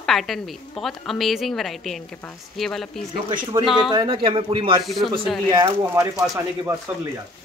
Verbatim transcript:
Pattern भी बहुत amazing variety है इनके पास। ये वाला पीस जो कस्टमर कहता है ना कि हमें पूरी मार्केट में पसंद नहीं आया, वो हमारे पास आने के बाद सब ले जाते हैं।